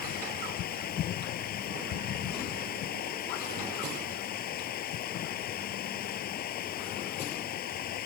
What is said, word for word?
(no speech)